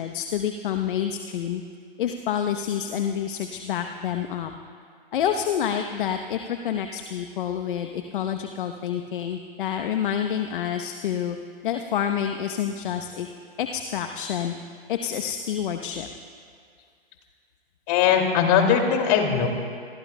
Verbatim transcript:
to become mainstream if policies and research back them up. I also like that it reconnects people with ecological thinking, that reminding us to that farming isn't just e- extraction, it's a stewardship. And another thing I've noticed